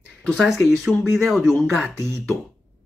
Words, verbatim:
Tú sabes que hice un video de un gatito.